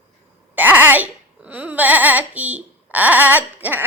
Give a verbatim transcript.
তাই বাকি আধ